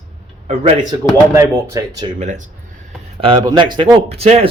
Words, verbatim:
are ready to go on. They won't take two minutes. Uh, but next thing, oh, potatoes